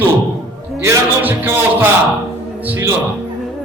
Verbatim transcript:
এরকম শিক্ষা ব্যবস্থা ছিল না।